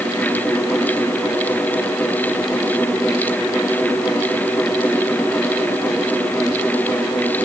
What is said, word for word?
(no speech)